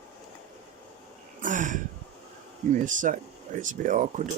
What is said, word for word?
Give me a sec, it's a bit awkward.